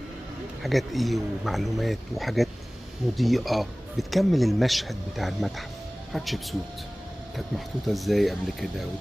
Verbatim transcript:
حاجات ايه ومعلومات وحاجات مضيئة بتكمل المشهد بتاع المتحف. حتشبسوت كانت محطوطة ازاي قبل كده